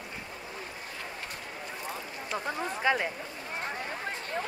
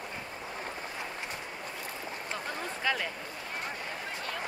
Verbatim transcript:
早上弄死干嘞。